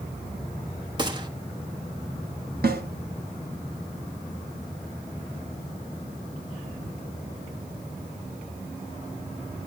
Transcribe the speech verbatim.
(no speech)